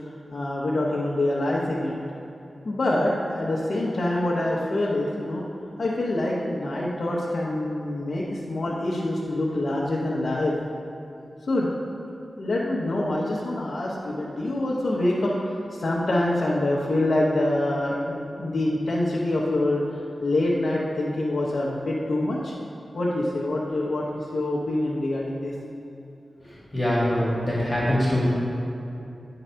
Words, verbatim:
uh, without even realizing it. But at the same time, what I feel is, you know, I feel like night thoughts can make small issues look larger than life. So let me know. I just want to ask you that do you also wake up sometimes and uh, feel like the the intensity of your late night thinking was a bit too much? What do you say? What do- what is your opinion regarding this? Yeah, bro, that happens too.